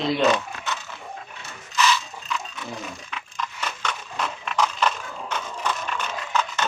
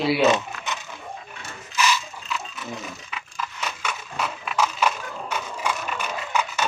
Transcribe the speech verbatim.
Yo. Hmm.